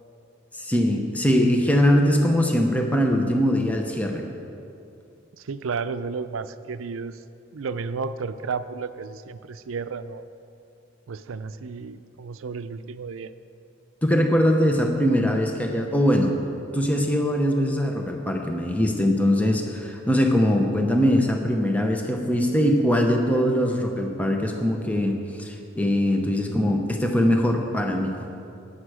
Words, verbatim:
Sí, sí, y generalmente es como siempre para el último día, el cierre. Sí, claro, es de los más queridos. Lo mismo Doctor Crápula, casi siempre cierran o, o están así como sobre el último día. ¿Tú qué recuerdas de esa primera vez que haya, o bueno, tú sí has ido varias veces a Rock al Parque, me dijiste, entonces, no sé, como cuéntame esa primera vez que fuiste y cuál de todos los Rock al Parque es como que eh, tú dices como, este fue el mejor para mí.